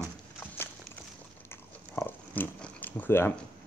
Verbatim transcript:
好，嗯，มะเขือครับ